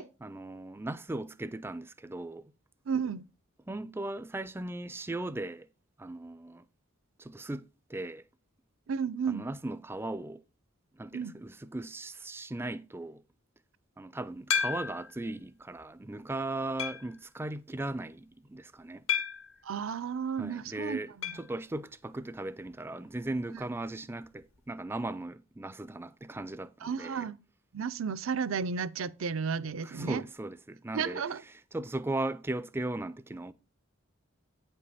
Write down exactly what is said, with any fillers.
あのナスをつけてたんですけど、うん。本当は最初に塩であのちょっとすってうんうん。あのナスの皮をなんていうんですか、薄くしないとあの多分皮が厚いからぬかに浸かりきらないんですかね。ああ、はい、な、そうなんでちょっだ。と一口パクって食べてみたら全然ぬかの味しなくて、なんか生のナスだなって感じだったんで。ああ、ナスのサラダになっちゃってるわけですね。そうですそうです。なんでちょっとそこは気をつけようなんて昨日